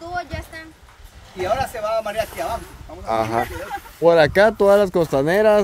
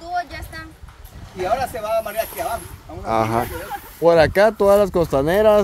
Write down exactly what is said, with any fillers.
Todo ya está. Y ahora se va a marear aquí abajo. Vamos a Ajá. Por acá todas las costaneras